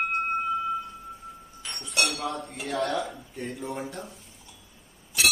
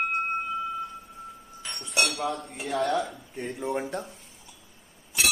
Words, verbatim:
उसके बाद ये आया डेढ़ दो घंटा।